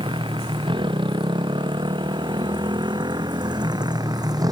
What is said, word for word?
(no speech)